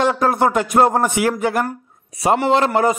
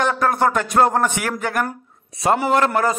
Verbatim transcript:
కలెక్టర్లతో టచ్లో ఉన్న సీఎం జగన్ సోమవారం మరో